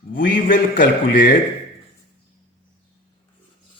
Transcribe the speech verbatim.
we will calculate